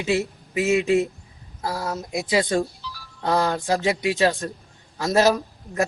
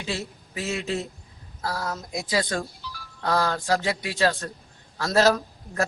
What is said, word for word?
PET PET HS subject teachers అందరం